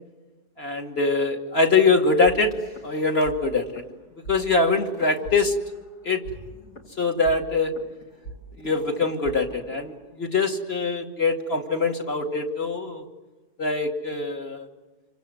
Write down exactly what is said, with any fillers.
and uh, either you're good at it or you're not good at it because you haven't practiced it so that uh, you've become good at it, and you just uh, get compliments about it. Oh, like uh,